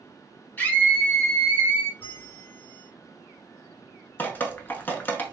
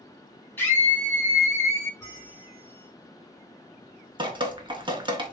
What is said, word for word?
(no speech)